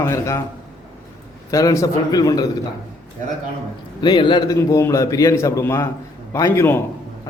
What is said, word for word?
அவன் இருக்கான் பேரண்ட்ஸை ஃபுல்ஃபில் பண்ணுறதுக்கு தான். யாராவது காணும் நீ எல்லா இடத்துக்கும் போகும்ல, பிரியாணி சாப்பிடுமா வாங்கிடுவோம்,